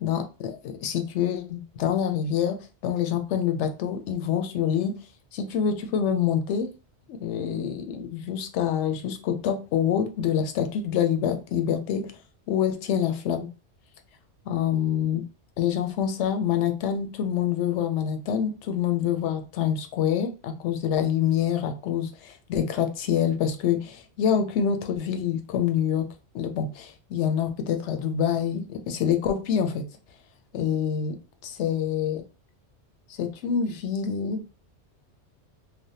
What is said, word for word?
dans, euh, situé dans la rivière. Donc, les gens prennent le bateau, ils vont sur l'île. Si tu veux, tu peux même monter euh, jusqu'à, jusqu'au top, au haut de la statue de la liber- liberté où elle tient la flamme. Euh, les gens font ça. Manhattan, tout le monde veut voir Manhattan, tout le monde veut voir Times Square à cause de la lumière, à cause des gratte-ciel, parce que il n'y a aucune autre ville comme New York. Le- Bon, il y en a peut-être à Dubaï, c'est des copies en fait. Et c'est c'est une ville